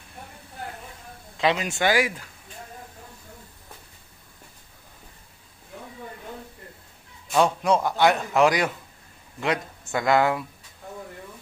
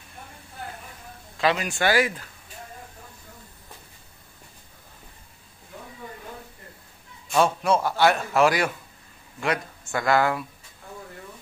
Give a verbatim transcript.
Come inside. Oh, no. I, how are you? Good. Salam.